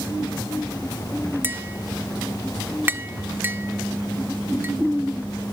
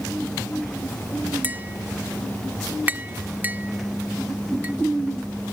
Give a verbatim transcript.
(no speech)